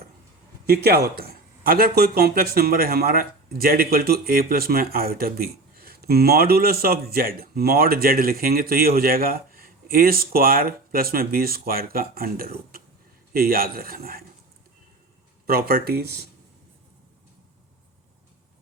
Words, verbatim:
ये क्या होता है, अगर कोई कॉम्प्लेक्स नंबर है हमारा z equal to A plus में आयोटा बी, तो modulus of z, mod z लिखेंगे तो ये हो जाएगा ए स्क्वायर प्लस में बी स्क्वायर का अंडर रूट। ये याद रखना है। प्रॉपर्टीज